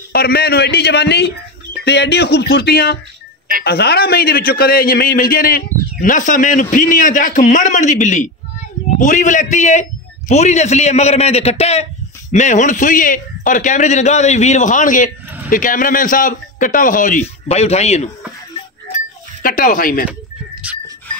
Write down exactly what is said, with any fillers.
और मैं एडी जवानी ते एडी खूबसूरतियां हज़ारा मई दे विचों कदे इं मई मिलदियां ने। नसा मैं पीनिया ते अख मण मण दी बिल्ली पूरी वलैती है, पूरी नस्ली है, मगर मैं दे कट्टा है। मैं हुण सुई है और कैमरे की निगाह दे वीर वखाणगे ते कैमरामैन साहब कट्टा वखाओ जी। भाई उठाई इनू कट्टा वखाई मैं